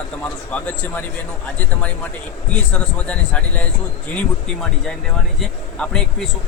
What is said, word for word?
તમારું સ્વાગત છે મારી બહેનો। આજે તમારી માટે એટલી સરસ મજાની સાડી લાવી છું, ઝીણી બુટ્ટીમાં ડિઝાઇન રહેવાની છે। આપણે એક પીસ